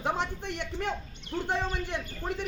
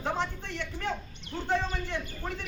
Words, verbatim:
जमातीचं एकमेव दुर्दैव म्हणजे कोणीतरी